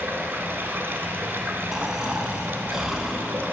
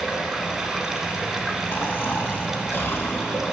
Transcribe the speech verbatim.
(no speech)